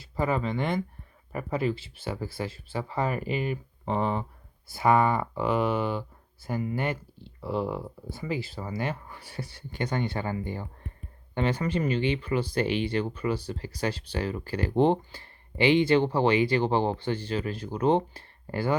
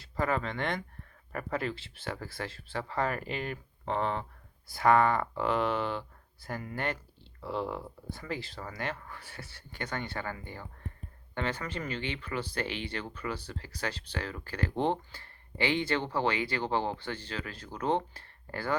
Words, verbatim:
육십팔 하면은 팔, 팔에 육십사, 백사십사, 팔, 일, 어, 사, 어, 셋, 넷, 어, 삼백이십사 맞나요? 계산이 잘 안 돼요. 그 다음에 삼십육 에이 플러스 A제곱 플러스 백사십사 이렇게 되고 A제곱하고 A제곱하고 없어지죠. 이런 식으로. 그래서